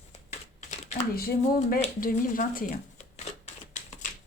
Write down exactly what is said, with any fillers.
Allez, Gémeaux, mai deux mille vingt et un.